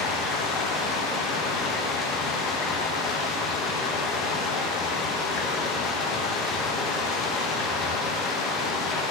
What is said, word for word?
(no speech)